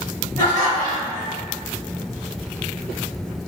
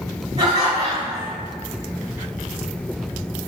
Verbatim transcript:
(no speech)